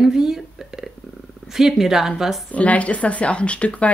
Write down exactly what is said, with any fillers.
Irgendwie fehlt mir da an was. Vielleicht ist das ja auch ein Stück weit